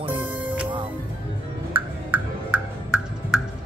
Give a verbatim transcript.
Wow.